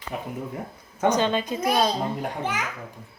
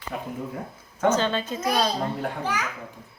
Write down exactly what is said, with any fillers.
आपण दोघं चला किती वाजलं मम्मीला हाकून टाकू आपण.